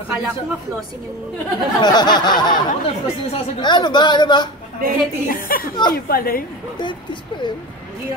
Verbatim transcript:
Akala ko nga flossing yung... Ako na flossing yung sasagot. Ano ba? Ano ba? Dentist. Hindi pala yun. Dentist pa yun.